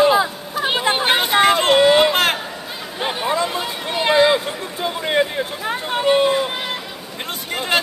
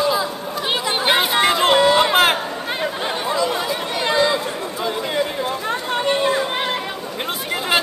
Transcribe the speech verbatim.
계속해서 반발. 밸런스 깨줘야